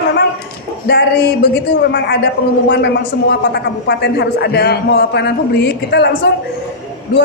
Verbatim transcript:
Memang dari begitu memang ada pengumuman memang semua kota kabupaten harus ada hmm. mall pelayanan publik, kita langsung